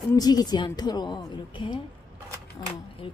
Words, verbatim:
움직이지 않도록 이렇게 어, 이렇게